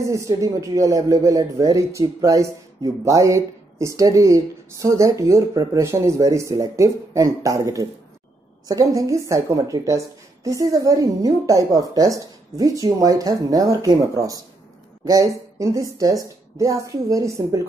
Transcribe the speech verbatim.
This study material available at very cheap price. You buy it, study it so that your preparation is very selective and targeted. Second thing is psychometric test. This is a very new type of test which you might have never came across. Guys, in this test they ask you very simple